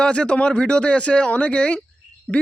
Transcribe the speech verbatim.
আছে তোমার ভিডিওতে এসে অনেকেই